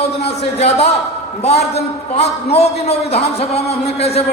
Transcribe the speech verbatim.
योजना से ज्यादा मार्जिन पांच नौ की नौ विधानसभा में हमने कैसे